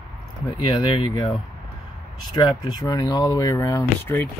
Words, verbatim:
But yeah, there you go. Strap just running all the way around, straight back.